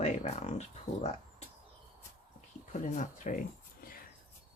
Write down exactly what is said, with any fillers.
way around, pull that, keep pulling that through.